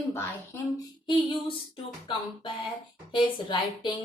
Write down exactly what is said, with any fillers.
by him. He used to compare his writing